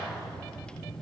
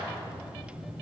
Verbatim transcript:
(no speech)